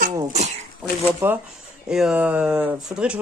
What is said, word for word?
on, on les voit pas. Et euh, faudrait que je